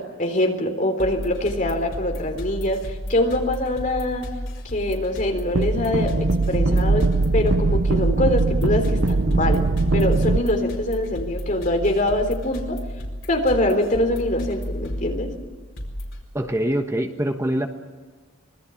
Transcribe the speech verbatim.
ejemplo, o por ejemplo que se habla con otras niñas, que aún no ha pasado nada, que no sé, no les ha expresado, pero como que son cosas que tú sabes que están mal, pero son inocentes en el sentido que aún no han llegado a ese punto, pero pues realmente no son inocentes, ¿me entiendes? Ok, ok, pero ¿cuál es la